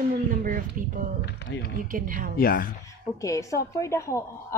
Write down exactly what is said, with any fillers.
Minimum number of people you can have. Yeah. Okay, so for the whole